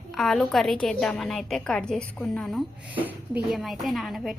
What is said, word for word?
ఆలు కర్రీ చేద్దామని అయితే కట్ చేసుకున్నాను. బియ్యం అయితే నానబెట్టి